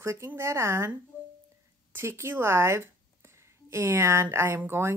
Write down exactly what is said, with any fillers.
clicking that on, Tiki Live, and I am going